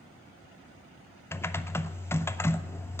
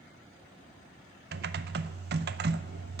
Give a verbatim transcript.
(no speech)